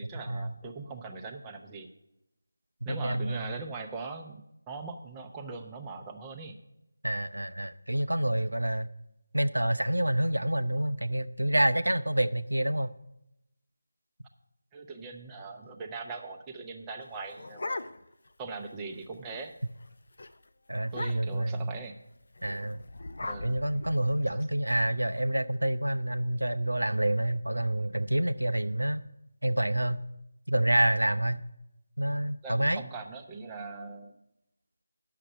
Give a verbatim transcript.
thì chắc là tôi cũng không cần phải ra nước ngoài làm gì. Nếu mà kiểu như là ra nước ngoài có nó mất nó, con đường nó mở rộng hơn ý. À, à, à, kiểu như có người gọi là mentor sẵn với mình, hướng dẫn mình đúng không, càng như kiểu ra là chắc chắn là có việc này kia đúng không? Nếu tự nhiên ở, ở Việt Nam đang ổn, cái tự nhiên ra nước ngoài mà không làm được gì thì cũng thế. À, kiểu Tôi kiểu như, sợ vậy ấy. à, kiểu Ừ. như có, có người hướng dẫn, kiểu như à giờ em ra công ty của anh anh cho em vô làm liền thôi, em khỏi cần tìm kiếm này kia thì nó an toàn hơn, chỉ cần ra là làm thôi, nó Ra thoải cũng mái. không cần nữa, kiểu như là